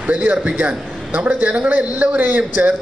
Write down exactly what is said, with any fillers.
ബലിയർപ്പിക്കാൻ നമ്മുടെ ജനങ്ങളെ എല്ലാവരെയും ചേർത്ത്